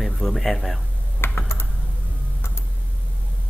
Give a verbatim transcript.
em vừa mới add vào.